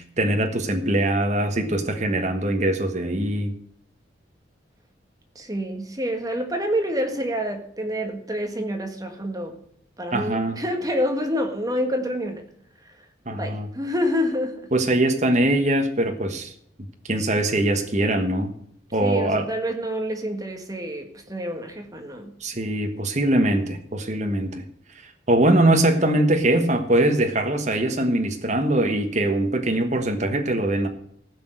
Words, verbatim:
tener a tus empleadas y tú estar generando ingresos de ahí. Sí, sí, o sea, lo- para mí lo ideal sería tener tres señoras trabajando para mí, Ajá, pero pues no, no encuentro ni una. Bye. ajá. Pues ahí están ellas, pero pues quién sabe si ellas quieran, ¿no? Sí, o O sea, tal ah, vez no les interese pues tener una jefa, ¿no? sí, posiblemente, posiblemente. O bueno, no exactamente jefa, puedes dejarlas a ellas administrando y que un pequeño porcentaje te lo den